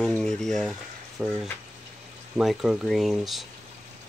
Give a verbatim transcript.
Media for microgreens.